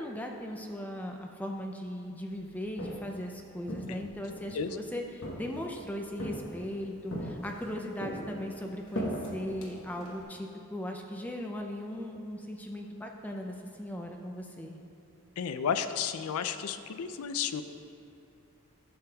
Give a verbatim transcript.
lugar tem a sua a forma de, de viver, de fazer as coisas, né? Então, assim, acho que você demonstrou esse respeito, a curiosidade também sobre conhecer algo típico, acho que gerou ali um, um sentimento bacana dessa senhora com você. É, eu acho que sim, eu acho que isso tudo influenciou.